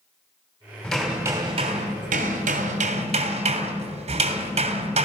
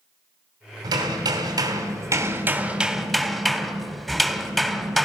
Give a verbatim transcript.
(no speech)